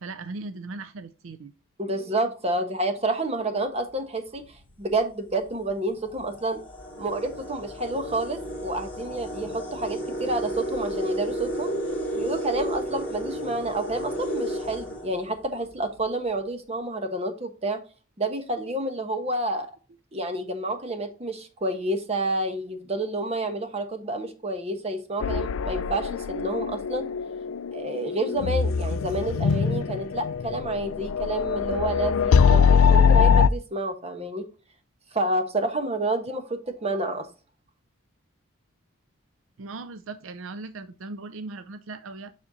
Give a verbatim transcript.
فلا اغاني زمان احلى بكتير يعني. بالظبط اه، دي حقيقة بصراحة. المهرجانات أصلا تحسي بجد بجد مغنيين صوتهم أصلا مقرف، صوتهم مش حلو خالص، وقاعدين ي- يحطوا حاجات كتير على صوتهم عشان يداروا صوتهم، بيقولوا كلام أصلا ملوش معنى أو كلام أصلا مش حلو يعني. حتى بحس الأطفال لما يقعدوا يسمعوا مهرجانات وبتاع، ده بيخليهم اللي هو يعني يجمعوا كلمات مش كويسة، يفضلوا اللي هم يعملوا حركات بقى مش كويسة، يسمعوا كلام ما ينفعش لسنهم أصلا. آه، غير زمان يعني. زمان الأغاني كانت لأ، كلام عادي، كلام اللي هو لذيذ لطيف ممكن أي حد يسمعه، فاهماني؟ فبصراحة المهرجانات دي المفروض تتمنع أصلا. ما هو بالظبط يعني، هقول لك انا كنت دايما بقول ايه مهرجانات لا او يا